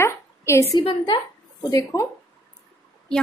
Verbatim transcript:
ए सी बनता है। तो देखो